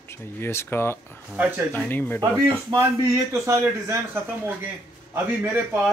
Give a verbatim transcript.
अच्छा ये इसका अच्छा जी, अभी उस्मान भी ये तो सारे डिजाइन खत्म हो गए। अभी मेरे पास